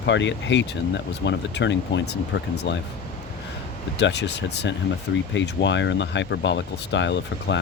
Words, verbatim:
party at Hayton that was one of the turning points in Perkins' life. The Duchess had sent him a three-page wire in the hyperbolical style of her class.